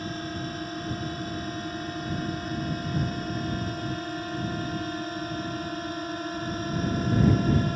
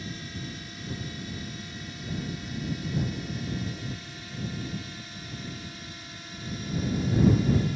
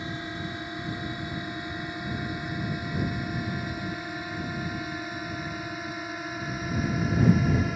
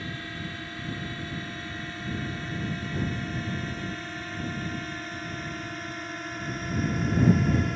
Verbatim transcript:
(no speech)